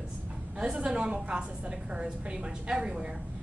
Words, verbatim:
Now, this is a normal process that occurs pretty much everywhere,